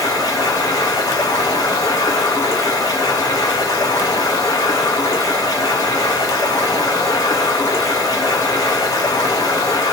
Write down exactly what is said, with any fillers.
(no speech)